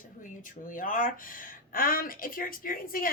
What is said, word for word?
who you truly are. Um, if you're experiencing